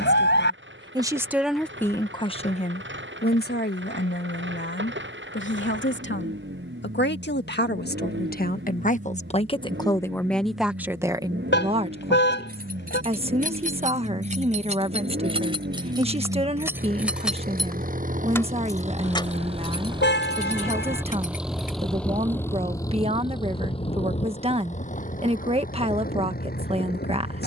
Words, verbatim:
housekeeper, and she stood on her feet and questioned him. "Whence are you, unknown young man?" But he held his tongue. A great deal of powder was stored in town, and rifles, blankets, and clothing were manufactured there in large quantities. As soon as he saw her, he made a reverence to her, and she stood on her feet and questioned him. "Whence are you, unknown young man?" But he held his tongue. Of the walnut grove beyond the river, the work was done, and a great pile of rockets lay on the grass.